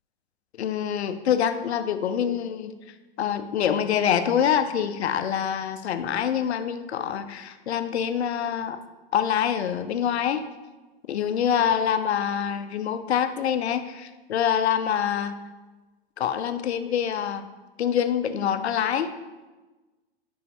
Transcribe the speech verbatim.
Ừm, thời gian làm việc của mình, ờ, nếu mà dạy vẽ thôi á thì khá là thoải mái, nhưng mà mình có làm thêm uh, online ở bên ngoài ấy. Ví dụ như là làm uh, remote task này nè, rồi là làm uh, có làm thêm về uh, kinh doanh bánh ngọt online.